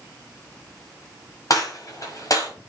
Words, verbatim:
(no speech)